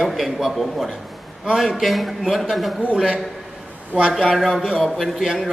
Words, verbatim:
เขาเก่งกว่าผมหมดเฮ้ยเก่งเหมือนกันทั้งคู่เลยวาจาเราที่ออกเป็นเสียง